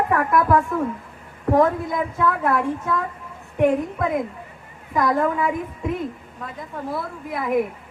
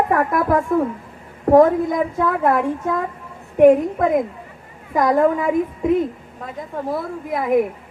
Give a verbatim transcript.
चाकापासून four व्हीलरच्या गाडीच्या steering पर्यंत चालवणारी स्त्री माझ्या समोर उभी आहे.